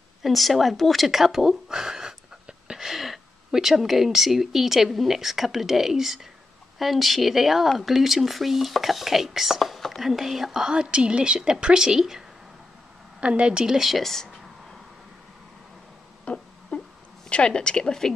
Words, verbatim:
And so I bought a couple, which I'm going to eat over the next couple of days. And here they are, gluten-free cupcakes. And they are delicious. They're pretty, and they're delicious. Oh, try not to get my finger.